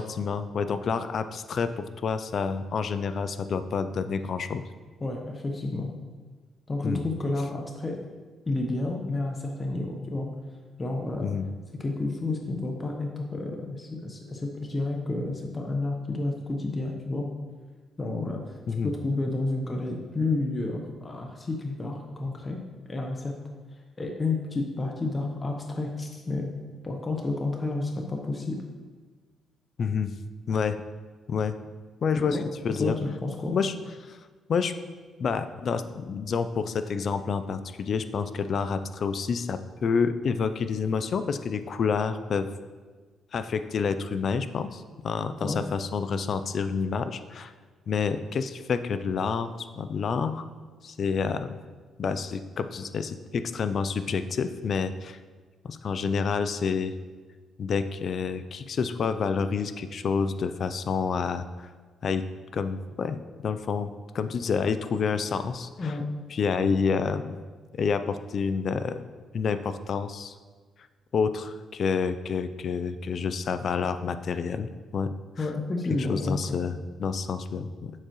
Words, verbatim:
sentiment. Ouais, donc l'art abstrait pour toi, ça, en général, ça doit pas te donner grand-chose. Ouais, effectivement. Donc je trouve Hmm. que l'art abstrait, il est bien, mais à un certain niveau, tu vois. Genre, euh, Hmm. c'est quelque chose qui ne doit pas être... euh, c'est- c'est- c'est- je dirais que c'est pas un art qui doit être quotidien, tu vois. Genre, euh, tu peux Mhm. trouver dans une galerie plusieurs articles d'art concret et, un certain, et une petite partie d'art abstrait. Mais par contre, le contraire ne serait pas possible. Mhm. Ouais, ouais. Ouais, je Et vois ce que tu toi, veux et toi, dire. tu en penses Moi, quoi? je, moi, je, bah, dans, disons pour cet exemple en particulier, je pense que de l'art abstrait aussi, ça peut évoquer des émotions parce que les couleurs peuvent affecter l'être humain, je pense, dans, dans sa Ouais. façon de ressentir une image. Mais qu'est-ce qui fait que de l'art soit de l'art? C'est, euh, bah, c'est, comme tu disais, c'est extrêmement subjectif, mais je pense qu'en général, c'est dès que qui que ce soit valorise quelque chose de façon à, à y, comme, ouais, dans le fond, comme tu disais, à y trouver un sens, Ouais. puis à y, euh, à y apporter une, euh, une importance autre que, que, que, que juste sa valeur matérielle. Ouais. Ouais, Quelque effectivement. chose dans Donc, ce, dans ce sens-là. Ouais.